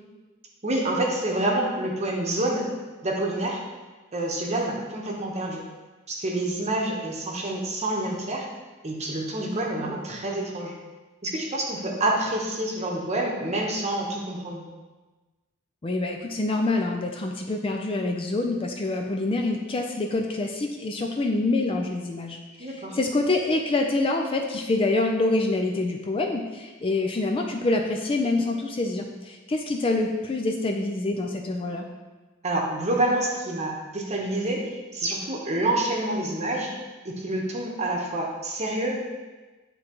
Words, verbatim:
Oui, en fait, c'est vraiment le poème «Zone» d'Apollinaire. Heu, celui-là, il m'a complètement perdue, parce que les images, elles s'enchaînent sans lien clair et puis le ton du poème est vraiment très étrange. Est-ce que tu penses qu'on peut apprécier ce genre de poème, même sans tout comprendre? Oui, bah écoute, c'est normal hein, d'être un petit peu perdu avec Zone parce que Apollinaire, il casse les codes classiques et surtout il mélange les images. C'est D'accord. ce côté éclaté là en fait qui fait d'ailleurs l'originalité du poème et finalement tu peux l'apprécier même sans tout saisir. Qu'est-ce qui t'a le plus déstabilisé dans cette œuvre-là? Alors, globalement, ce qui m'a déstabilisée, c'est surtout l'enchaînement des images et puis le ton à la fois sérieux